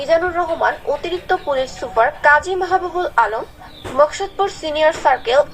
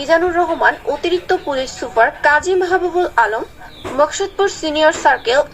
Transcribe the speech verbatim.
মিজানুর রহমান, অতিরিক্ত police super কাজী Mahbubul Alam, Muksudpur senior circle